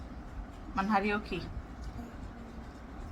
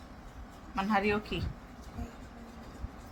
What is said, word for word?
Man hari okay.